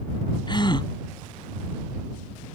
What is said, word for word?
(no speech)